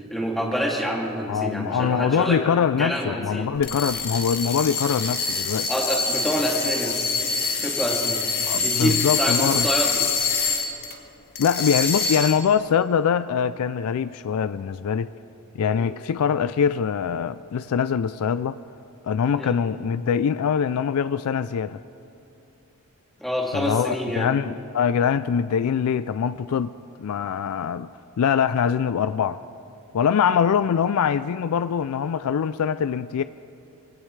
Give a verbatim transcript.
الم- او بلاش يا عم ما هو المهندسين يا عم ما هو عشان ما حدش الموضوع يقول لك بيكرر كلام نفسه، ما هو الموضوع مهندسين. بيكرر ما هو الموضوع بيكرر نفسه دلوقتي. اه أصل بتوع الاسنان يا اسطى، بتوع الاسنان بتجيب بالظبط. بتاع ما الصيادله. لا يعني بص، يعني موضوع الصيادلة ده آه، كان غريب شوية بالنسبة لي. يعني في قرار أخير آه، لسه نازل للصيادلة، إن هم كانوا مم. متضايقين قوي لأن هم بياخدوا سنة زيادة. اه فاللي الخمس هو يا سنين يعني. جدعان آه، يا جدعان انتوا متضايقين ليه؟ طب ما انتوا طب ما لا لا احنا عايزين نبقى أربعة. ولما عملوا لهم اللي هم عايزينه برضو إن هم خلوا لهم سنة الامتياز،